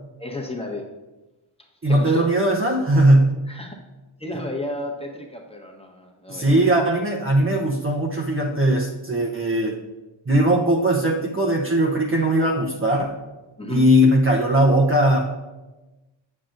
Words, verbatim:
Esa sí la vi. ¿Y no te dio miedo esa? Sí la veía tétrica, pero no. no sí, a mí, me, a mí me gustó mucho, fíjate, este, eh, yo iba un poco escéptico, de hecho yo creí que no me iba a gustar, uh-huh. Y me cayó la boca